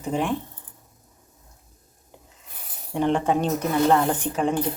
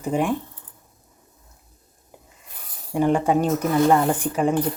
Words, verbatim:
எடுத்துக்கிறேன். இது நல்லா தண்ணி ஊற்றி நல்லா அலசி களைஞ்சி